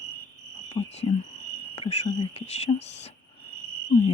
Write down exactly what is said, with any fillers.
Потім пройшов якийсь час.